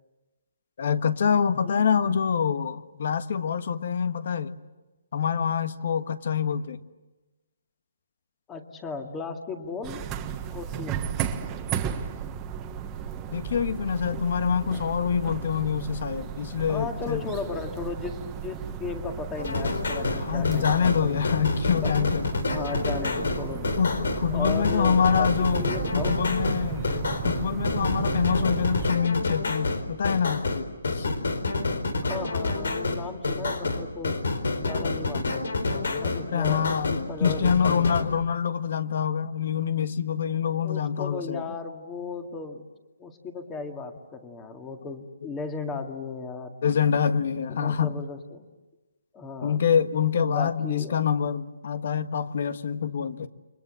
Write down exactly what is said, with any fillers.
अ, कच्चा वो पता है ना, वो जो ग्लास के बॉल्स होते हैं पता है, हमारे वहाँ इसको कच्चा ही बोलते हैं। अच्छा, ग्लास के बॉल होती है। देखी होगी तूने शायद, तुम्हारे वहाँ कुछ और वही बोलते होंगे उसे शायद, इसलिए हाँ चलो तेरे- छोड़ो, पर छोड़ो, जिस जिस गेम का पता ही नहीं यार, इसके बारे में क्या हाँ, कहना जाने दो यार क्यों है। टेंशन। हाँ जाने दो, छोड़ो दो। फुटबॉल में और तो हमारा जो बाकी तुम ये बताओ। फुटबॉल में फुटबॉल में तो हमारा फेमस हो गया था सुनील छेत्री, पता है ना। हाँ हाँ हाँ, मैंने नाम सुना है, पर मेरे को ज़्यादा नहीं मालूम है उसके बारे में, इतना हाँ, इतना ज़्यादा क्रिस्टियानो देखता नहीं। रोनाल्डो रोनाल्डो को तो जानता होगा, लियोनेल मेसी को तो इन लोगों को तो जानता उसको होगा तो शायद। यार वो तो, उसकी तो क्या ही बात करें यार, वो तो लेजेंड आदमी है यार, लेजेंड आदमी है हाँ इतना हाँ। जबरदस्त है। हाँ। उनके उनके बाद बाकी इसका नंबर आता है टॉप प्लेयर्स में फुटबॉल के।